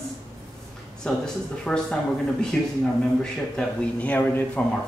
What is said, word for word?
So this is the first time we're going to be using our membership that we inherited from our